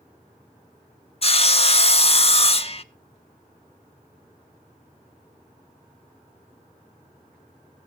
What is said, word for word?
(no speech)